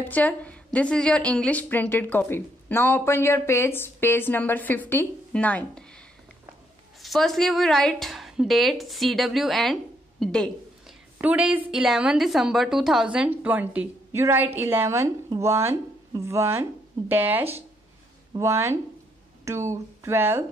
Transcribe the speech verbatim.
lecture. This is your English printed copy. Now open your page, page number fifty-nine. Firstly, we write date, C W and day. Today is eleventh December two thousand twenty. You write eleven, one, one, dash, one, two, twelve.